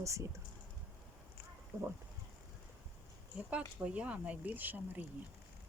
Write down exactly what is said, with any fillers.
світу. От. Яка твоя найбільша мрія?